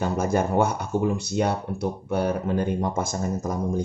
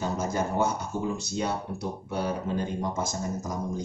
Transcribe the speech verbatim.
dan belajar, wah aku belum siap untuk menerima pasangan yang telah memiliki